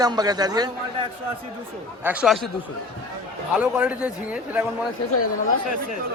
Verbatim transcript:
দাম বাগেছে আজকে একশো আশি দুশো একশো আশি দুশো ভালো কোয়ালিটির যে ঝিঙে সেটা এখন মনে শেষ হয়ে গেছে না?